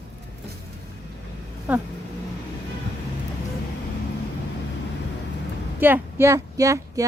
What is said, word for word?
Hah. Gel gel gel gel.